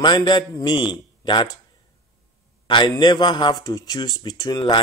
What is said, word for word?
reminded me that I never have to choose between life